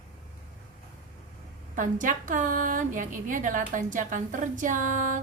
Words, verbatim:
tanjakan, yang ini adalah tanjakan terjal,